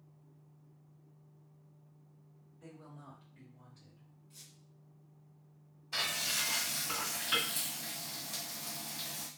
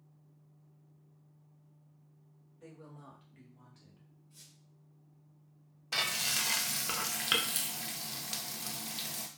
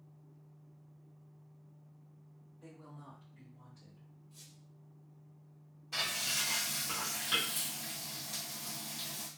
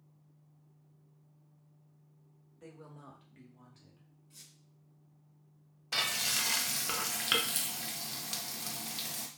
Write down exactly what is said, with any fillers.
They will not be wanted.